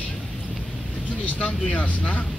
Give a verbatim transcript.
Bütün İslam dünyasına